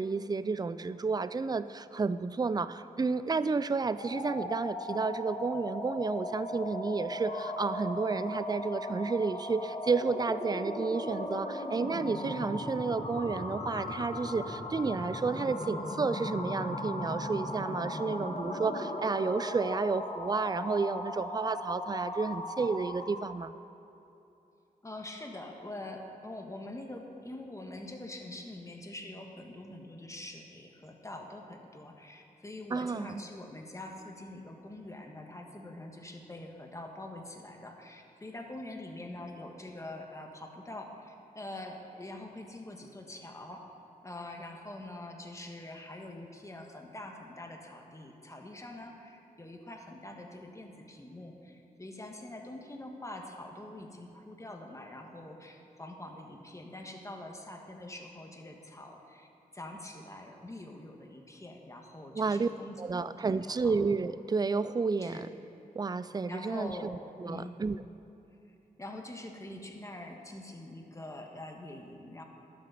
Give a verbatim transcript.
一些这种植株啊，真的很不错呢。嗯，那就是说呀，其实像你刚刚有提到这个公园，公园我相信肯定也是呃很多人他在这个城市里去接触大自然的第一选择。哎，那你最常去那个公园的话，它就是对你来说它的景色是什么样的？可以描述一下吗？是那种比如说，哎呀有水啊，有湖啊，然后也有那种花花草草呀，就是很惬意的一个地方吗？呃，是的，我我我们那个，因为我们这个城市里面就是有很多很多的水和道都很多，所以我经常去啊，我们家附近的一个公园呢，它基本上就是被河道包围起来的，所以在公园里面呢有这个呃跑步道，呃，然后会经过几座桥，呃，然后呢就是还有一片很大很大的草地，草地上呢有一块很大的这个电子屏幕。所以像现在冬天的话，草都已经枯掉了嘛，然后黄黄的一片。但是到了夏天的时候，这个草长起来绿油油的一片，然后就哇，绿是风景又色的，很很好。治愈，对，又护眼。是，哇塞，这然真的太不后错了，嗯。嗯，然后就是可以去那儿进行一个呃野营，然后。